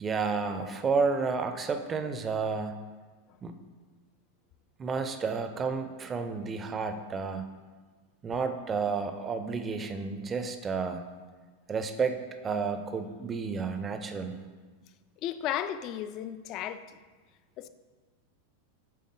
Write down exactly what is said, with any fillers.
Yeah, for uh, acceptance uh, m- must uh, come from the heart, uh, not uh, obligation, just uh, respect uh, could be uh, natural. Equality isn't charity.